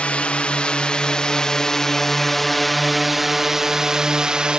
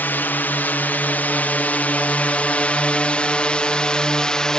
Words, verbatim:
(no speech)